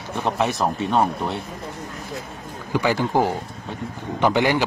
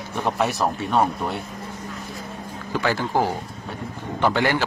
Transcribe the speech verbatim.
แล้วก็ไปสองปีน้องตัวคือไปทั้งคู่ตอนไปเล่นกับ